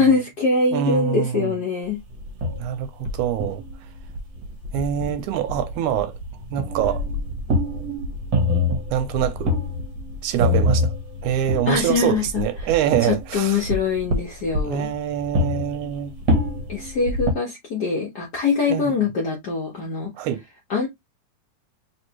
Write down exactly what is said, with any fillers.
です気合いうーいるんですよん、ね。なるほど。えー、でも、あ、今、なんか、なんとなく調べました。えー、面あ、調そうで調べました。すね。ちょっえと面白いんですー、よ。えー、エスエフ が好きで、あ、海外文えー、学だと、あの、はい。アン